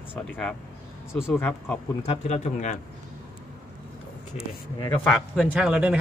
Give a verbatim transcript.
สวัสดีครับสู้ๆครับขอบคุณครับที่รับชมงานโอเคยังไงก็ฝากเพื่อนช่างเราด้วยนะครับ